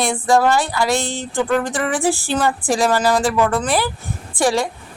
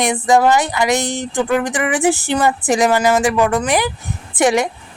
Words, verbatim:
মেজদা ভাই, আর এই টোটোর ভিতরে রয়েছে সীমার ছেলে, মানে আমাদের বড় মেয়ের ছেলে।